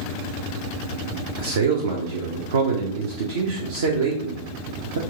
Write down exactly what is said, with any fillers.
a sales manager in a prominent institution, said lately that